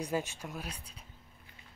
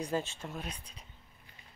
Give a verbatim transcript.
Не знаю, что там вырастет.